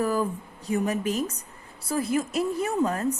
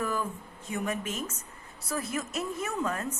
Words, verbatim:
of human beings. So in humans,